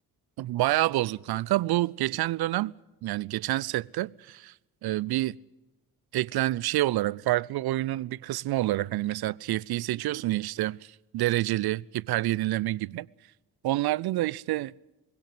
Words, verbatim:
Bayağı bozuk kanka. Bu geçen dönem yani geçen sette e, bir eklen bir şey olarak farklı oyunun bir kısmı olarak hani mesela T F T'yi seçiyorsun ya işte dereceli, hiper yenileme gibi. Onlarda da işte